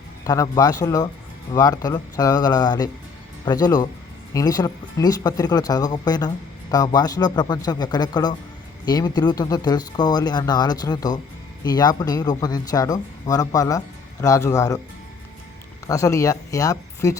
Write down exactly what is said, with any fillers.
తన భాషలో వార్తలు చదవగలగాలి. ప్రజలు ఇంగ్లీష్ ఇంగ్లీష్ పత్రికలు చదవకపోయినా తమ భాషలో ప్రపంచం ఎక్కడెక్కడో ఏమి తిరుగుతుందో తెలుసుకోవాలి అన్న ఆలోచనతో ఈ యాప్ని రూపొందించాడు వనపాల రాజుగారు. అసలు ఈ యాప్ ఫీచర్